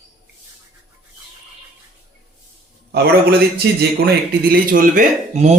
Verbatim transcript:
আবারও বলে দিচ্ছি, যে কোনো একটি দিলেই চলবে।